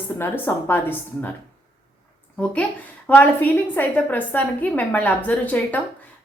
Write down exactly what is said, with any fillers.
చేస్తున్నారు, సంపాదిస్తున్నారు. ఓకే, వాళ్ళ ఫీలింగ్స్ అయితే ప్రస్తుతానికి మిమ్మల్ని అబ్జర్వ్ చేయటం,